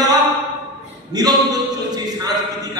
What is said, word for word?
নিরন্তর চলছে সাংস্কৃতিক